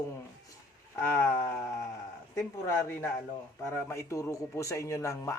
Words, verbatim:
uh, temporary na ano para maituro ko po sa inyo ng